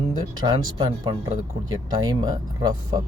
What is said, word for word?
வந்து டிரான்ஸ்பிளான்ட் பண்ணுறதுக்குரிய டைமை ரஃபாக